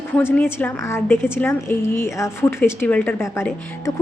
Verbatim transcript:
খোঁজ নিয়েছিলাম আর দেখেছিলাম এই ফুড ফেস্টিভ্যালটার ব্যাপারে। তো